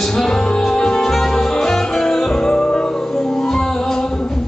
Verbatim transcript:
Love.